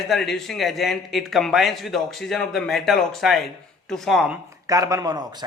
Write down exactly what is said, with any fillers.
the reducing agent, it combines with the oxygen of the metal oxide to form carbon monoxide.